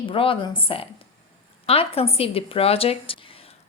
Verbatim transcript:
Broden said, "I've conceived the project,